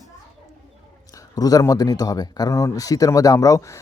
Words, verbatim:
রোজার মধ্যে নিতে হবে, কারণ শীতের মধ্যে আমরাও